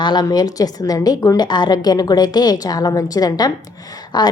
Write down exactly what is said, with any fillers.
చాలా మేలు చేస్తుందండి. గుండె ఆరోగ్యానికి కూడా అయితే చాలా మంచిదంట.